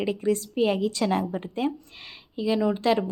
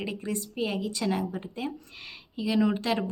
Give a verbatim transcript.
ಕಡೆ ಕ್ರಿಸ್ಪಿಯಾಗಿ ಚೆನ್ನಾಗಿ ಬರುತ್ತೆ. ಈಗ ನೋಡ್ತಾ ಇರ್ಬೋದು